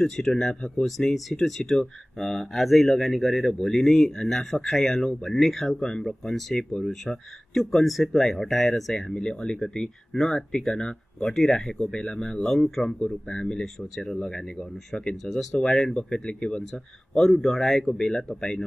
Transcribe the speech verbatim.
छिटो नाफा खोज्ने, छिटो छिटो आजै लगानी गरेर भोलि नै नाफा खाइहालौँ भन्ने खालको हाम्रो कन्सेप्टहरू छ। त्यो कन्सेप्टलाई हटाएर चाहिँ हामीले अलिकति नआत्तिकन घटिराखेको बेलामा लङ टर्मको रूपमा हामीले सोचेर लगानी गर्न सकिन्छ। जस्तो वारेन बफेटले के भन्छ, अरू डराएको बेला तपाईँ